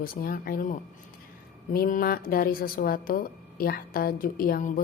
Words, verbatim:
Terusnya ilmu. Mimma dari sesuatu yahtaju yang